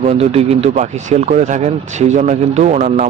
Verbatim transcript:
বন্ধুটি কিন্তু পাখি সেল করে থাকেন, সেই জন্য কিন্তু ওনার নাম